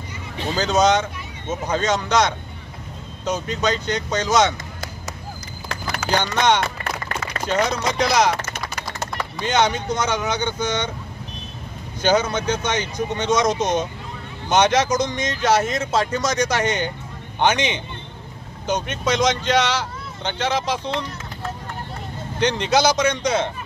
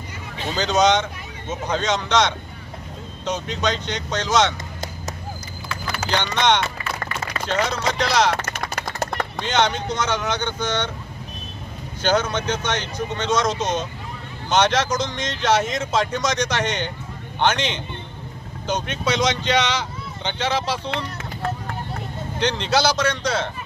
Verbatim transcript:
उमेदवार व भावी आमदार तौफिकभाई शेख पैलवान यांना शहर मध्यला मी अमित कुमार आजोळकर सर शहर मध्यचा इच्छुक उमेदवार होतो, माझ्याकडून मी जाहीर पाठिंबा देत आहे आणि तौफिक पैलवानच्या प्रचारापासून ते निकालापर्यंत